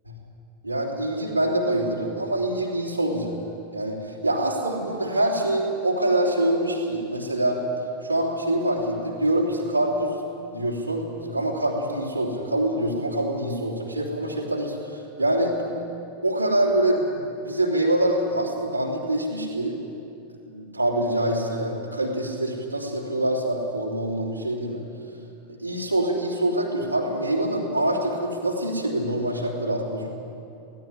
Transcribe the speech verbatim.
Ya İncil bende de yoktur ama İncil bir son üzerine. Yani ya aslında bugün her şey o kadar şey olmuş ki. Mesela şu an şeyi fark ettim. Diyorum işte karpuz diyorsun ama karpuzun iyisi olacak. Kavun diyorsun kavun iyisi olacak. Şeftali şeftali iyisi. Yani o kadar böyle bize meyveler aslında dandik ki tabiri caizse kalitesiz nasıl yapıyorlarsa onun şeyini iyisi olacak iyisi olacak diyor. Ama meyvenin ağaç kokusu nasıl içebilir o başka kadar?